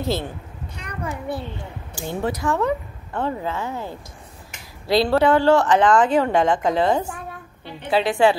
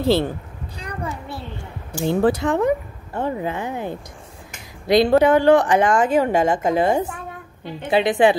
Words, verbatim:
Tower. Rainbow. Rainbow tower? All right. Rainbow tower lo alage undala colors. Kadesar